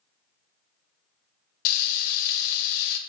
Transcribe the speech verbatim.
(no speech)